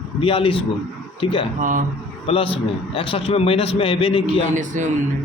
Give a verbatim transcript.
बयालीस गोल, ठीक है हाँ, प्लस में एक्स अक्ष में माइनस में है भी नहीं किया,